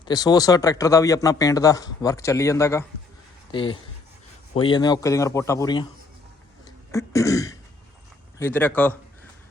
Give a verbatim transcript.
ਤੇ ਸੋ ਉਸ ਟਰੈਕਟਰ ਦਾ ਵੀ ਆਪਣਾ ਪੇਂਟ ਦਾ ਵਰਕ ਚੱਲੀ ਜਾਂਦਾ ਗਾ ਤੇ ਹੋਈ ਜਾਂਦੀਆਂ ਓਕੇ ਦੀਆਂ ਰਿਪੋਰਟਾਂ ਪੂਰੀਆਂ। ਇੱਧਰ ਇੱਕ